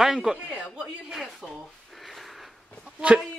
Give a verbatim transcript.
I ain't got... Here? What are you here for? Why to, are you